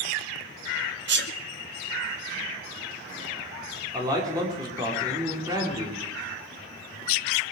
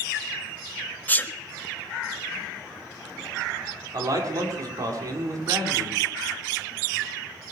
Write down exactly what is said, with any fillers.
A light lunch was brought for you and Mandy.